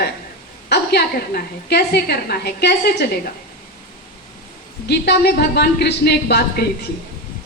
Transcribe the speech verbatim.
अब क्या करना है, कैसे करना है, कैसे चलेगा। गीता में भगवान कृष्ण ने एक बात कही थी,